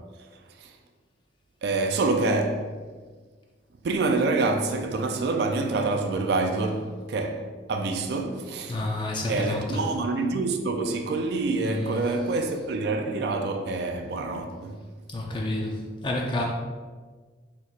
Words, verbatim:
Eh, solo che prima delle ragazze che tornassero dal bagno è entrata la supervisor che ha visto Ah, hai e ha detto saputo. no, ma non è giusto così con lì e co- eh, questo e poi gliel'ha ritirato e buonanotte. Ho capito. Eh, peccato.